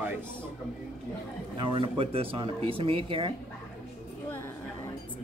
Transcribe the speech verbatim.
Now we're gonna put this on a piece of meat here.